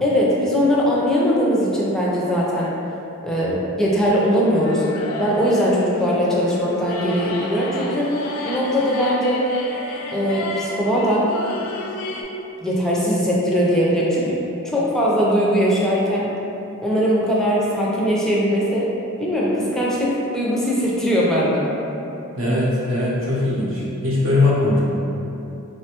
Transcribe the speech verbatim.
Evet, biz onları anlayamadığımız için bence zaten, eee, yeterli olamıyoruz. Ben o yüzden çocuklarla çalışmaktan gereği duyuyorum. Çünkü bir noktada bence, eee, psikoloğa da yetersiz hissettiriyor diyebilirim. Çünkü çok fazla duygu yaşarken onların bu kadar sakin yaşayabilmesi, bilmiyorum, kıskançlık duygusu hissettiriyor bende. Evet, evet çok ilginç. Hiç böyle bakmamıştım.